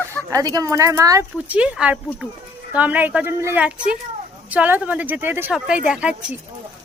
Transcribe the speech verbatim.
আর ওদিকে মোনার মা আর পুচি আর পুটু। তো আমরা এই কজন মিলে যাচ্ছি, চলো তোমাদের যেতে যেতে সবটাই দেখাচ্ছি।